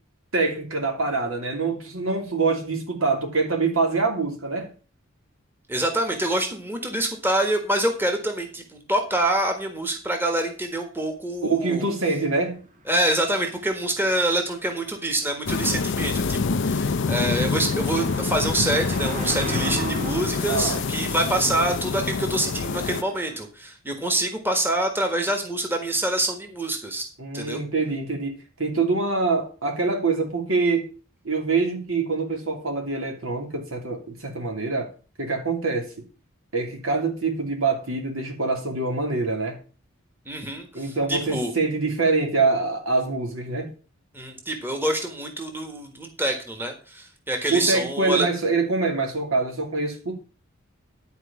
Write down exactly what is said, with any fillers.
técnica da parada, né? Não, tu não gosta de escutar, tu quer também fazer a música, né? Exatamente, eu gosto muito de escutar, e eu- mas eu quero também, tipo, tocar a minha música pra galera entender um pouco O que tu o... sente, né? É, exatamente, porque música eletrônica é muito disso, né? Muito de sentimento, tipo, é, eu vou, eu vou fazer um set, né? Um set list de músicas que vai passar tudo aquilo que eu tô sentindo naquele momento. E eu consigo passar através das músicas, da minha seleção de músicas, Hum, entendeu? entendi, entendi. Tem toda uma aquela coisa, porque eu vejo que quando o pessoal fala de eletrônica, de certa, de certa maneira, o que que acontece? É que cada tipo de batida deixa o coração de uma maneira, né? Uhum. Então você se Tipo, sente diferente a- as músicas, né? hum, tipo, eu gosto muito do, do techno, né? É aquele O técnico, som. ele, é mais, ele como é mais focado, eu só conheço por